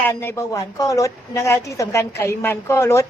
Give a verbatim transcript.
การในเบาหวานก็ลดนะคะที่สำคัญไขมันก็ลด